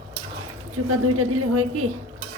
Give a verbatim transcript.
চুকা দুইটা দিলে হয় কি